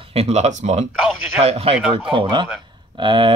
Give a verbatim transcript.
in last month. Oh, did you? Hi, hi Vercona. Uh,